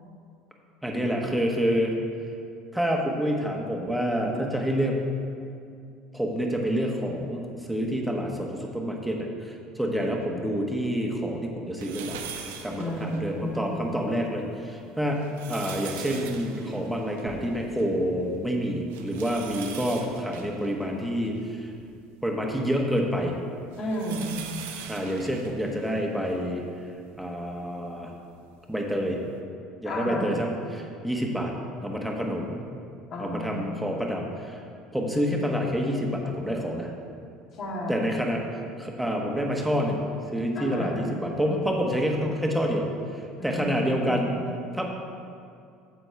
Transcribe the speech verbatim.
อันนี้แหละคือคือถ้าคุณอุ้ยถามผมว่าถ้าจะให้เลือกผมเนี่ยจะไปเลือกของซื้อที่ตลาดสดหรือซุปเปอร์มาร์เก็ตอ่ะส่วนใหญ่แล้วผมดูที่ของที่ผมจะซื้อเป็นหลักกลับมาคำถามเดิมคำตอบคำตอบแรกเลยถ้าอ่าอย่างเช่นของบางรายการที่แมคโครไม่มีหรือว่ามีก็ขายในปริมาณที่ปริมาณที่เยอะเกินไปอืมอ่าอย่างเช่นผมอยากจะได้ใบอ่าใบเตยอยากได้ใบเตยสักยี่สิบบาทเอามาทำขนมอ๋อเอามาทำของประดับผมซื้อแค่ตลาดแค่ยี่สิบบาทผมได้ของนะใช่แต่ในขณะอ่าผมได้มาช่อหนึ่งซื้อที่ตลาดยี่สิบบาทผมเพราะผมใช้แค่แค่ช่อเดียวแต่ขณะเดียวกันถ้า